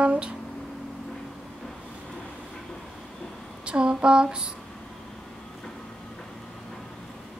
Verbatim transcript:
toolbox,